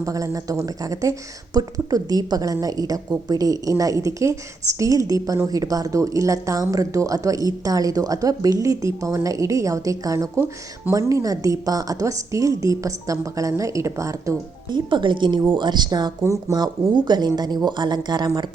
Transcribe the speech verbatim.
ಕಂಬಗಳನ್ನು ತೊಗೊಬೇಕಾಗತ್ತೆ. ಪುಟ್ ಪುಟ್ಟು ದೀಪಗಳನ್ನು ಇಡಕ್ಕೆ ಹೋಗ್ಬೇಡಿ. ಇನ್ನು ಇದಕ್ಕೆ ಸ್ಟೀಲ್ ದೀಪನೂ ಇಡಬಾರ್ದು, ಇಲ್ಲ ತಾಮ್ರದ್ದು ಅಥವಾ ಹಿತ್ತಾಳಿದು ಅಥವಾ ಬೆಳ್ಳಿ ದೀಪವನ್ನು ಇಡಿ. ಯಾವುದೇ ಕಾರಣಕ್ಕೂ ಮಣ್ಣಿನ ದೀಪ ಅಥವಾ ಸ್ಟೀಲ್ ದೀಪ ಸ್ತಂಭಗಳನ್ನು ಇಡಬಾರ್ದು. ದೀಪಗಳಿಗೆ ನೀವು ಅರಿಶಿನ, ಕುಂಕುಮ, ಹೂಗಳಿಂದ ನೀವು ಅಲಂಕಾರ ಮಾಡ್ಕೊ